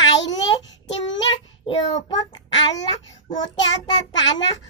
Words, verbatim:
आईले चिमण्या योपक आला मोत्याचा ताना